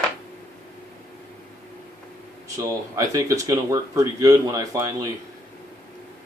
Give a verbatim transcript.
So I think it's going to work pretty good when I finally